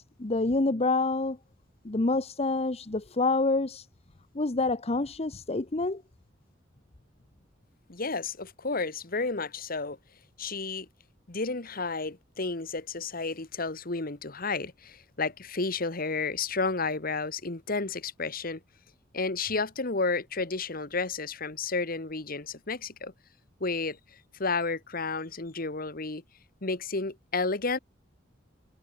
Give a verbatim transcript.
The unibrow, the mustache, the flowers. Was that a conscious statement? Yes, of course, very much so. She didn't hide things that society tells women to hide, like facial hair, strong eyebrows, intense expression, and she often wore traditional dresses from certain regions of Mexico, with flower crowns and jewelry, mixing elegance